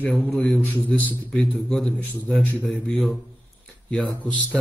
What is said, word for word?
Umro je u šezdeset petoj godini, što znači da je bio jako star.